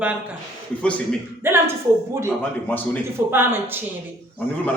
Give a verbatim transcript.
Il faut s'aimer. Avant de moissonner. Il faut pas mentir.